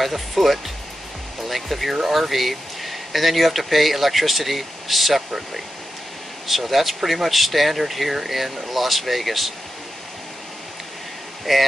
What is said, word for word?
by the foot, the length of your R V, and then you have to pay electricity separately. So that's pretty much standard here in Las Vegas. And